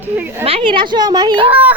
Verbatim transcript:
মাহির আসো মাহি